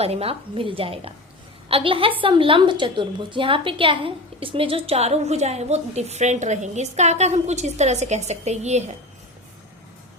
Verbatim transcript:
परिमाप मिल जाएगा। अगला है समलंब चतुर्भुज। यहाँ पे क्या है, इसमें जो चारों भुजा है वो डिफरेंट रहेंगी। इसका आकार हम कुछ इस तरह से कह सकते हैं, ये है